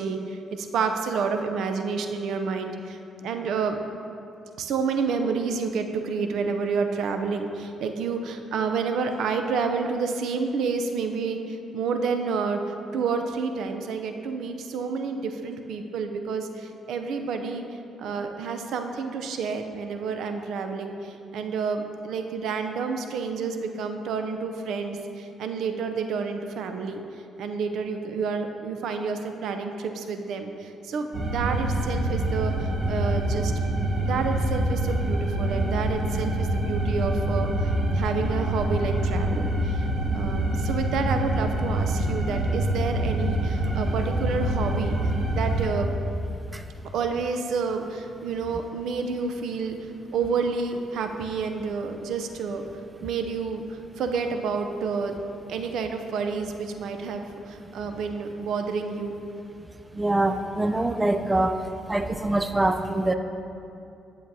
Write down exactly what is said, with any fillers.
story. It sparks a lot of imagination in your mind. And uh, so many memories you get to create whenever you are traveling. Like you uh, whenever I travel to the same place, maybe more than uh, two or three times, I get to meet so many different people, because everybody uh, has something to share whenever I'm traveling. And uh, like random strangers become turn into friends, and later they turn into family, and later you, you are you find yourself planning trips with them. So that itself is the uh, just that itself is so beautiful, and that itself is the beauty of uh, having a hobby like travel. Um, so with that, I would love to ask you that, is there any uh, particular hobby that uh, always uh, you know made you feel overly happy, and uh, just uh, made you forget about uh, any kind of worries which might have uh, been bothering you? Yeah, you know, like, uh, thank you so much for asking that.